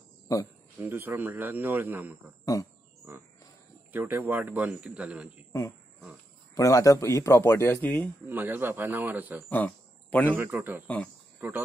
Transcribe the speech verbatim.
हय दुसरो म्हणल्यार नळ ना म्हाका तेवटे वाट बंद कितें जाली म्हाजी पण आता ही प्रॉपर्टी आसा ती म्हाज्या बापा नांवार आसा पण टोटल टोटल